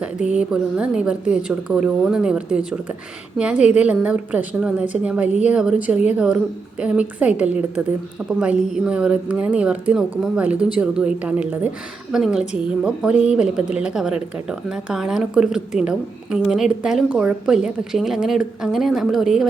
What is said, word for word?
ഇതേപോലെ ഒന്ന് നിവർത്തി വെച്ച് കൊടുക്കുക, ഓരോന്ന് നിവർത്തി വെച്ച് കൊടുക്കുക. ഞാൻ ചെയ്തതിൽ എന്താ ഒരു പ്രശ്നം എന്ന് വന്നു വെച്ചാൽ ഞാൻ വലിയ കവറും ചെറിയ കവറും മിക്സ് ആയിട്ടല്ലേ എടുത്തത്. അപ്പം വലിയ ഇങ്ങനെ നിവർത്തി നോക്കുമ്പോൾ വലുതും ചെറുതുമായിട്ടാണ് ഉള്ളത്. അപ്പോൾ നിങ്ങൾ ചെയ്യുമ്പോൾ ഒരേ വലിപ്പത്തിലുള്ള കവർ എടുക്കുക കേട്ടോ, എന്നാൽ കാണാനൊക്കെ ഒരു വൃത്തി ഉണ്ടാവും. ഇങ്ങനെ എടുത്താലും കുഴപ്പമില്ല, പക്ഷേങ്കിൽ അങ്ങനെ എടു അങ്ങനെ നമ്മൾ ഒരേ